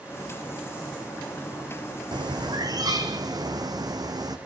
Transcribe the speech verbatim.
(no speech)